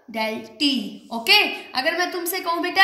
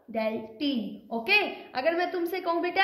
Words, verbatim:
Del T. Okay, अगर मैं तुमसे कहूँ बेटा